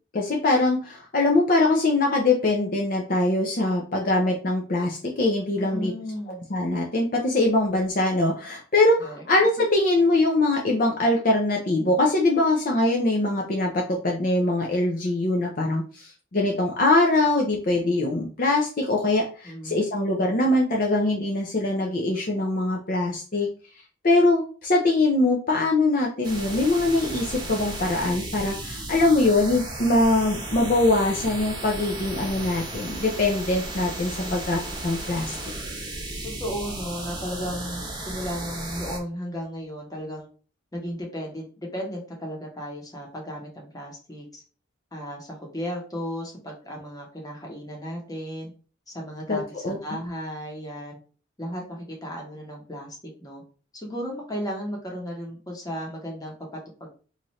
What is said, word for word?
Kasi parang alam mo parang kasing nakadepende na tayo sa paggamit ng plastic, eh, hindi lang dito sa Hmm. bansa natin pati sa ibang bansa 'no. Pero Korek. ano sa tingin mo yung mga ibang alternatibo, kasi 'di ba sa ngayon may mga pinapatupad na yung mga L G U na parang ganitong araw hindi puwede yung plastic o kaya sa Hmm. isang lugar naman talagang hindi na sila nag-i-issue ng mga plastic. Pero sa tingin mo paano natin yun, may mga naiisip ka bang paraan para alam mo yun, hin ma mabawasan yung pagiging ano natin, dependent natin sa paggamit ng plastic? Totoo 'no, na talagang simula nung noon hanggang ngayon talagang naging dependent dependent na talaga tayo sa paggamit ng plastics, ah, sa kubyerto, sa pag ah, mga kinakainan natin, sa mga gamit sa Totoo. bahay, 'yan. Lahat makikitaan mo na ng plastic 'no. Siguro ma kailangan magkaroon na rin po sa magandang papatupag